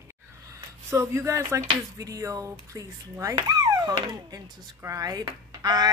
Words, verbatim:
So if you guys like this video, please like, comment, and subscribe. I